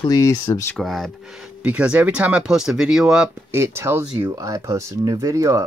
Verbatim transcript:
please subscribe. Because every time I post a video up, it tells you I posted a new video up.